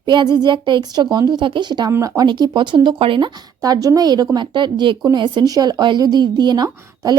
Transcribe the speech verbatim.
পেঁয়াজের যে একটা এক্সট্রা গন্ধ থাকে সেটা আমরা অনেকেই পছন্দ করে না, তার জন্য এরকম একটা যে কোনো এসেনশিয়াল অয়েলও দিয়ে নাও, তাহলে